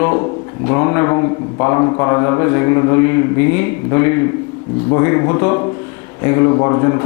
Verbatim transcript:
গ্রহণ এবং পালন করা যাবে, যেগুলো দলিলবিহীন দলিল বহির্ভূত এগুলো বর্জন